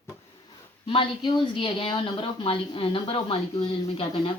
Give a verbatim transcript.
molecules दिए गए हैं और नंबर ऑफ मालिक नंबर ऑफ मालिक्यूल्स में क्या करना है,